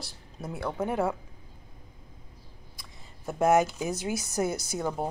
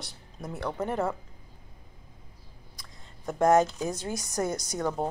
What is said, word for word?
Let me open it up. The bag is resealable.